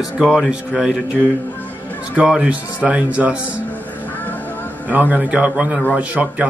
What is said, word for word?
It's God who's created you. It's God who sustains us. And I'm going to go. I'm going to ride shotgun.